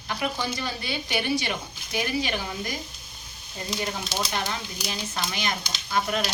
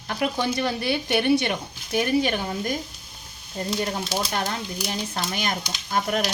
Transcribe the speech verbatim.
அப்புறம் கொஞ்சம் வந்து பெருஞ்சீரகம் பெருஞ்சீரகம் வந்து பெருஞ்சீரகம் போட்டால் தான் பிரியாணி செமையாக இருக்கும். அப்புறம்